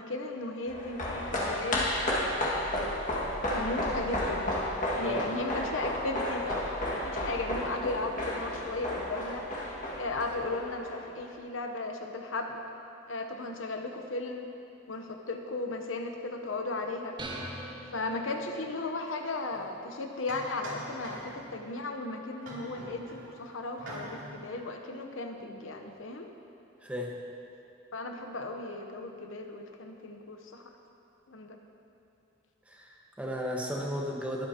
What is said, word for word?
كده انه هي دي ممتعه جدا، يعني هي مبقاش لها اكتيفيتي مش حاجه، يعني قعدوا يلعبوا بالنار شويه قدامنا، قعدوا يقولوا لنا مش عارف ايه في لعبه شد الحبل، طب هنشغل لكم فيلم ونحط لكم مساند كده تقعدوا عليها. فما كانش فيه اللي هو حاجه تشد يعني على قد ما كانت التجميعه والمكان ان هو هادي وصحراء وحوالين جبال واكنه كامبينج يعني، فاهم؟ فاهم. فانا بحب قوي جو الجبال والكامبينج والصحراء الكلام ده. انا الصراحه برضه الجو ده